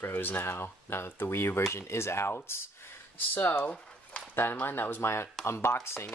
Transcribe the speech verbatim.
Bros now, now that the Wii U version is out. So, that in mind, that was my unboxing